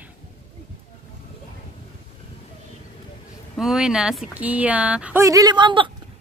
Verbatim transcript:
Uy, na si Kia. Uy, dili mo ambak.